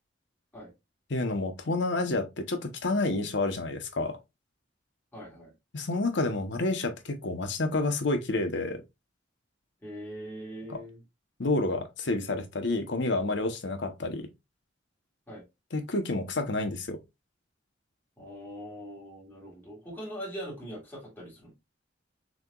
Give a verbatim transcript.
はい。っていうのも、東南アジアってちょっと汚い印象あるじゃないですか。はい。はい。でその中でもマレーシアって結構街中がすごい綺麗で、へなんかえ。道路が整備されてたり、ゴミがあまり落ちてなかったり、はい。で、空気も臭くないんですよ。ああ、なるほど。他のアジアの国は臭かったりするの？